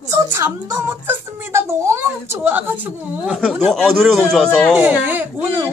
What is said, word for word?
저 잠도 못 잤습니다. 너무 좋아가지고. 너, 아, 노래가 너무 좋아서. 네, 오늘